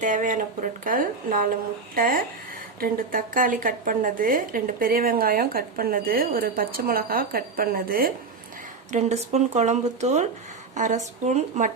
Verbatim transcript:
தேவையான பொருட்கள் நாலு முட்டை, ரெண்டு தக்காளி கட் பண்ணது, ரெண்டு பெரிய வெங்காயம் கட் பண்ணது, ஒரு பச்சை மிளகாய் கட் பண்ணது, ரெண்டு ஸ்பூன் குழம்புத்தூள், அரை ஸ்பூன் மட்